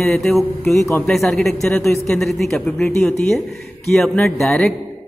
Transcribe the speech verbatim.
देते वो, क्योंकि कॉम्प्लेक्स आर्किटेक्चर है तो इसके अंदर इतनी कैपेबिलिटी होती है कि अपना डायरेक्ट